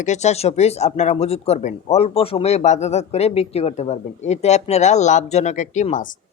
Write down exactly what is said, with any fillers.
থেকে চারশো পিস আপনারা মজুত করবেন, অল্প সময়ে বাজারজাত করে বিক্রি করতে পারবেন। এতে আপনারা লাভজনক একটি মাছ।